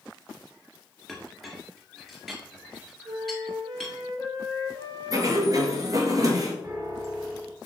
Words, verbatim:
(no speech)